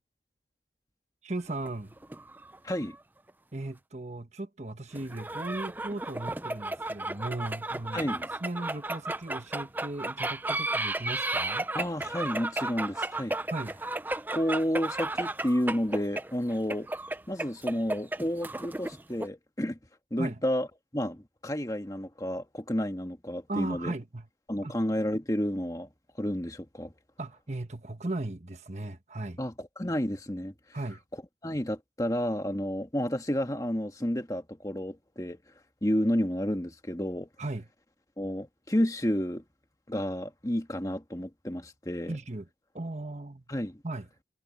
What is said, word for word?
しゅんさん、はい。えっと、ちょっと私、旅行に行こうと思ってるんですけれども、あの、おはい。すすめの旅行先教えていただくことってできますか？ああ、はい、もちろんです。はい。はい。旅行先っていうので、あの、まずその、大枠として、どうはい。いった、まあ、海外なのか、国内なのかっああ、ていうので、はい。あの、考えられているのはあるんでしょうか？あ、えっと、国内ですね。はい。あ、国内ですね。はい。国内だったら、あの、まあ、私が、あの、住んでたところっていうのにもなるんですけど、はい。お九州がいいかなと思ってまして、九州。ああ、はい。はい。